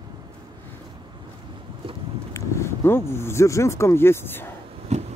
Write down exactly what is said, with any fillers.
Ну, в Дзержинском есть